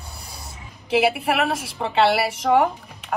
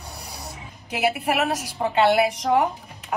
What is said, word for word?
Και γιατί θέλω να σας προκαλέσω